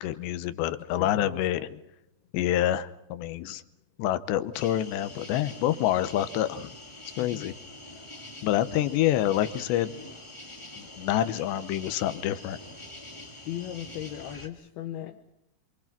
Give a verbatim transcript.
good music, but a lot of it, yeah. I mean, he's locked up with Tory now, but dang, both Mars locked up. It's crazy. But I think, yeah, like you said, nineties R and B was something different. Do you have a favorite artist from that